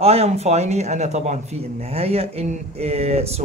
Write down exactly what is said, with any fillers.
I am finally أنا طبعا في النهاية in uh, so